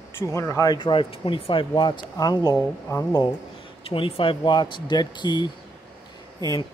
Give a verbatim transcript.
two hundred high drive, twenty-five watts on low, on low, twenty-five watts dead key, and